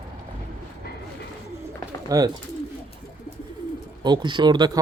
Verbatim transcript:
Evet. O kuş orada kal.